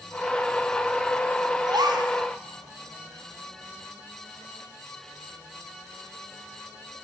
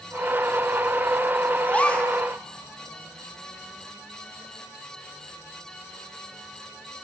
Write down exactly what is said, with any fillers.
(no speech)